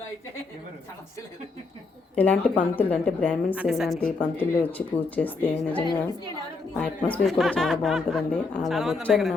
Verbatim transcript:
ఇలాంటి పంతులు అంటే బ్రాహ్మిన్స్ ఇలాంటి పంతుల్లో వచ్చి పూజ చేస్తే నిజంగా ఆ అట్మాస్ఫియర్ కూడా చాలా బాగుంటుందండి. అలా వచ్చారు